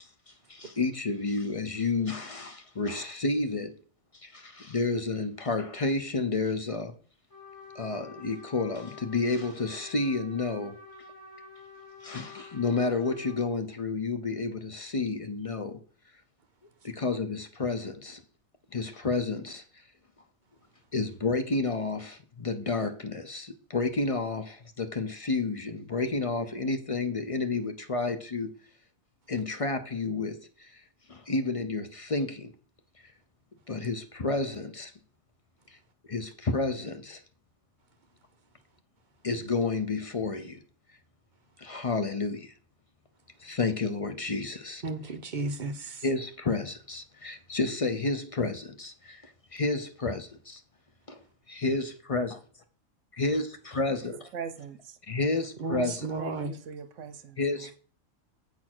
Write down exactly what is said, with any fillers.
each of you, as you receive it, there's an impartation, there's a, uh, you call it, to be able to see and know. No matter what you're going through, you'll be able to see and know because of His presence. His presence is breaking off the darkness, breaking off the confusion, breaking off anything the enemy would try to entrap you with, even in your thinking. But His presence, His presence is going before you. Hallelujah. Thank you, Lord Jesus. Thank you, Jesus. His presence. Just say His presence. His presence. His presence. His presence. His presence. His presence. Thank you for your presence. His